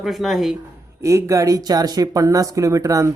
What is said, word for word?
प्रश्न आहे, एक गाडी चारशे पन्नास किलोमीटर